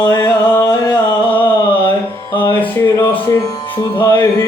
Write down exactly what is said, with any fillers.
আয় আয় আয় আয় সে রসের সুধায়